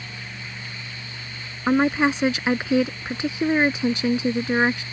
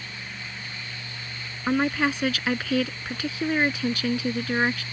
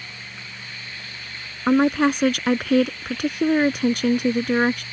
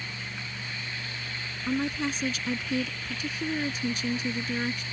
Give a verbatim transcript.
On my passage, I paid particular attention to the direction